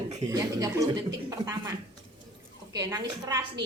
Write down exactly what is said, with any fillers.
Yang tiga puluh detik pertama. Oke, nangis keras nih.